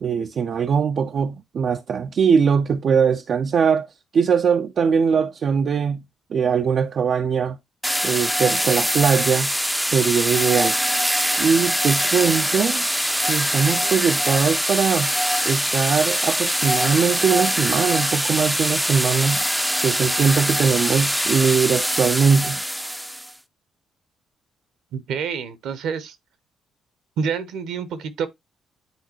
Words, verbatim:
eh, sino algo un poco más tranquilo, que pueda descansar. Quizás ah, también la opción de eh, alguna cabaña eh, cerca a la playa sería ideal. Y te cuento que estamos proyectados para estar aproximadamente una semana, un poco más de una semana, que es el tiempo que tenemos libre actualmente. Ok, entonces ya entendí un poquito